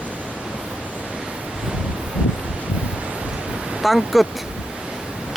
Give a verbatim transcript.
땅끝